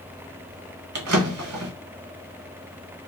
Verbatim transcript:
(no speech)